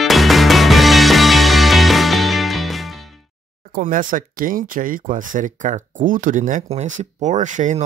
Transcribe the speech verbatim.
Começa quente aí com a série Car Culture, né? Com esse Porsche aí